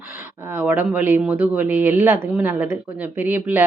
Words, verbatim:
உடம்பு வலி முதுகு வலி எல்லாத்துக்குமே நல்லது. கொஞ்சம் பெரிய பிள்ளை